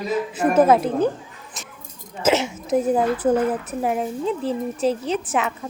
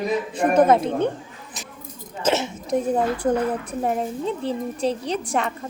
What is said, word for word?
সুতো কাটিনি। তো এই যে গাড়ি চলে যাচ্ছে নারায়ণে, দিয়ে নিচে গিয়ে চা খাবে।